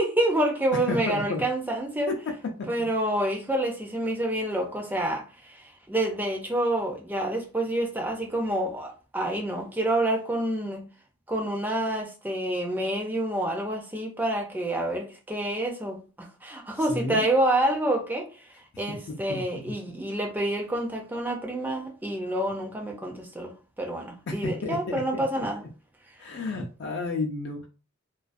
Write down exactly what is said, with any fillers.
porque pues me ganó el cansancio, pero híjole, sí se me hizo bien loco, o sea, de, de hecho, ya después yo estaba así como, ay no, quiero hablar con, con una, este, medium o algo así para que a ver qué es o, o si Sí. traigo algo o qué. Este, y, y le pedí el contacto a una prima y luego nunca me contestó, pero bueno, y de- ya, pero no pasa nada. Ay, no.